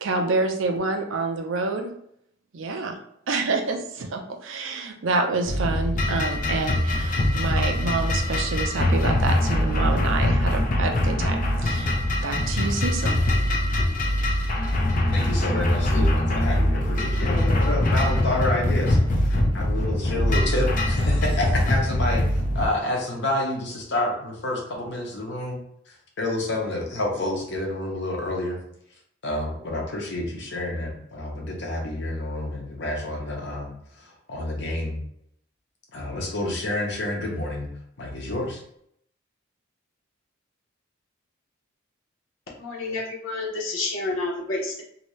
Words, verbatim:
Cal Bears, they won on the road. Yeah. So that was fun. Um, and my mom especially was happy about that. So mom and I had a, had a good time. Back to you, Cecil. Thank you so very much, Lou, for having me over here. Our daughter ideas. I will share a little tip. Have somebody uh, add some value just to start the first couple minutes of the room. Share a little something to help folks get in the room a little earlier. Um, but I appreciate you sharing that. Uh, but good to have you here in the room and congrats on the um, on the game. Uh, let's go to Sharon. Sharon, good morning. Mike is yours. Good morning, everyone. This is Sharon out of the Great City.